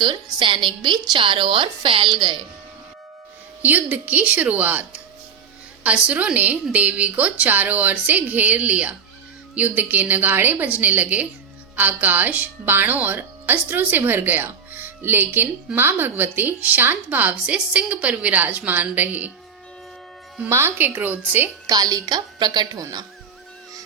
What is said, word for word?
सैनिक भी चारों ओर फैल गए। युद्ध की शुरुआत। असुरों ने देवी को चारों ओर से घेर लिया। युद्ध के नगाड़े बजने लगे। आकाश बाणों और अस्त्रों से भर गया, लेकिन माँ भगवती शांत भाव से सिंह पर विराजमान रही। माँ के क्रोध से काली का प्रकट होना।